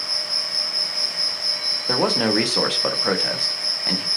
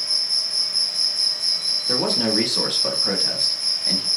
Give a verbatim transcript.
There was no resource but a protest, and